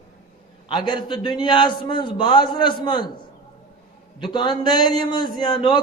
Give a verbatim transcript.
Agar tu dunyosimiz, bozorimiz, dukondarimiz ya